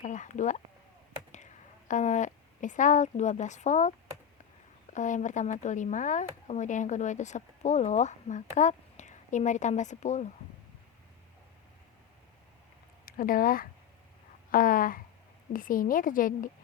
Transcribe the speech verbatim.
kalah dua. Uh, misal dua belas volt, uh, yang pertama tuh lima, kemudian yang kedua itu sepuluh, maka lima ditambah sepuluh adalah uh, di sini terjadi